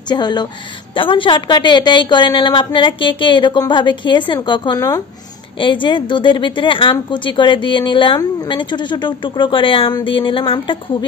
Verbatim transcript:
ইচ্ছা হলো, তখন শর্টকাটে এটাই করে নিলাম। আপনারা কে কে এরকম ভাবে খেয়েছেন কখনো? এই যে দুধের ভিতরে আম কুচি করে দিয়ে নিলাম, মানে ছোট ছোট টুকরো করে আম দিয়ে নিলাম। আমটা খুবই